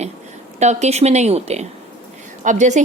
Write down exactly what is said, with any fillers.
Turkish में नहीं होते हैं। अब जैसे